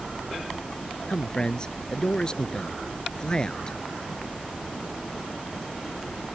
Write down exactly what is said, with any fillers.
Come, friends, the door is open. Fly out.